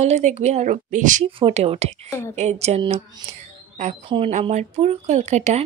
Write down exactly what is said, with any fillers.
তাহলে দেখবি আরও বেশি ফুটে ওঠে। এর জন্য এখন আমার পুরো কলকাটা